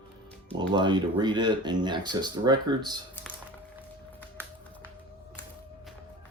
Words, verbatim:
will allow you to read it and access the records.